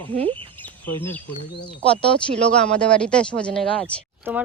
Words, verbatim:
হুম কত ছিল গো আমাদের বাড়িতে সজনে গাছ। তোমার